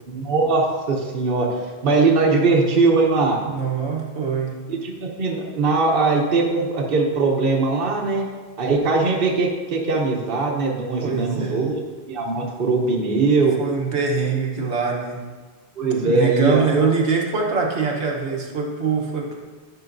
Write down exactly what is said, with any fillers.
Nossa senhora. Mas ali nós divertiu, hein, Márcio? Não, foi. E tipo assim, na, aí teve aquele problema lá, né? Aí cá a gente vê que, que, que é amizade, né? De um Pois ajudando os é. outros, e a moto furou o pneu. Foi um perrengue aquilo lá, né? Pois é, aí, Ligamos, eu ó. liguei, foi para quem aquela vez? Foi pro, foi